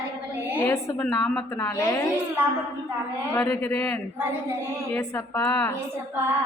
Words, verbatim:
இயேசுவின் நாமத்தினாலே வருகிறேன். ஏசப்பா